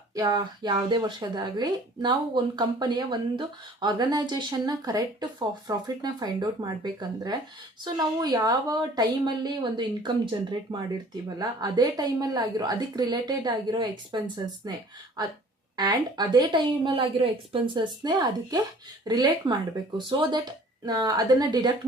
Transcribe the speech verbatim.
ಯಾವುದೇ ವರ್ಷದಾಗಲಿ ನಾವು ಒಂದು ಕಂಪನಿಯ ಒಂದು ಆರ್ಗನೈಜೇಷನ್ನ ಕರೆಕ್ಟ್ ಪ್ರಾಫಿಟ್ನ ಫೈಂಡ್ ಔಟ್ ಮಾಡಬೇಕಂದ್ರೆ ಸೊ ನಾವು ಯಾವ ಟೈಮಲ್ಲಿ ಒಂದು ಇನ್ಕಮ್ ಜನ್ರೇಟ್ ಮಾಡಿರ್ತೀವಲ್ಲ ಅದೇ ಟೈಮಲ್ಲಿ ಆಗಿರೋ ಅದಕ್ಕೆ ರಿಲೇಟೆಡ್ ಆಗಿರೋ ಎಕ್ಸ್ಪೆನ್ಸಸ್ನೇ ಅದು ಆ್ಯಂಡ್ ಅದೇ ಟೈಮಲ್ಲಿ ಆಗಿರೋ ಎಕ್ಸ್ಪೆನ್ಸಸ್ನೇ ಅದಕ್ಕೆ ರಿಲೇಟ್ ಮಾಡಬೇಕು ಸೊ ದಟ್ ಅದನ್ನು ಡಿಡಕ್ಟ್